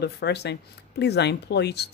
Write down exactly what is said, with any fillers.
the first time, please I implore you to